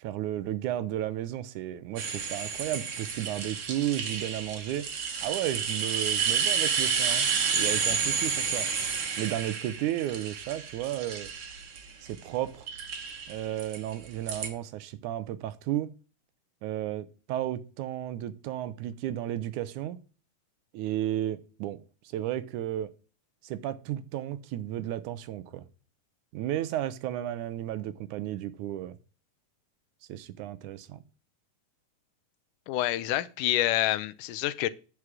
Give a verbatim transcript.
faire le, le garde de la maison, c'est, moi, je trouve ça incroyable. Petit barbecue, je lui donne à manger. Ah ouais, je me, je me vois avec le chien, hein. Il n'y a aucun souci sur ça. Mais d'un autre côté, euh, le chat, tu vois, euh, c'est propre. Euh, non, généralement, ça chie pas un peu partout. Euh, pas autant de temps impliqué dans l'éducation. Et bon, c'est vrai que c'est pas tout le temps qu'il veut de l'attention, quoi. Mais ça reste quand même un animal de compagnie, du coup, euh, c'est super intéressant. Ouais, exact. Puis euh, c'est sûr que